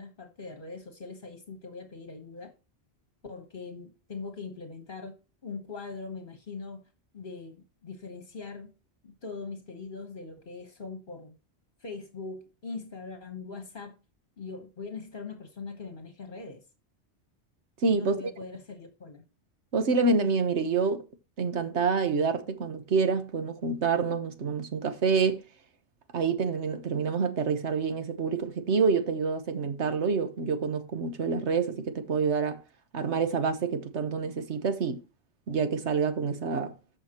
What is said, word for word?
parte de redes sociales, ahí sí te voy a pedir ayuda, porque tengo que implementar un cuadro, me imagino, de diferenciar todos mis pedidos de lo que son por Facebook, Instagram, WhatsApp. Y yo voy a necesitar una persona que me maneje redes. Sí, No lo voy a poder hacer yo sola. posiblemente, amiga, mire, yo encantada de ayudarte cuando quieras, podemos juntarnos, nos tomamos un café, ahí termi- terminamos de aterrizar bien ese público objetivo y yo te ayudo a segmentarlo, yo, yo conozco mucho de las redes, así que te puedo ayudar a armar esa base que tú tanto necesitas y ya que salga con esa,